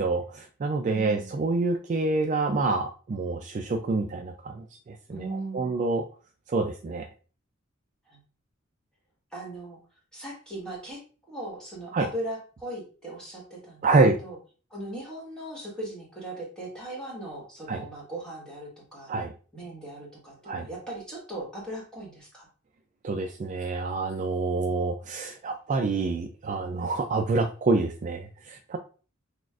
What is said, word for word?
よ。なので、そういう系が、まあ、もう主食みたいな感じですね。ほとうん。んど、そうですね。あの、さっき、ま、結構そのはい。脂っこいっておっしゃってたんですはい。けど、この日本の食事に比べて、台湾のその、はい。ま、ご飯であるとか、はい。麺であるとかっていうのは、はい。やっぱりちょっと脂っこいんですか？とですね、あの、やっぱり、あの、脂っこいですね。た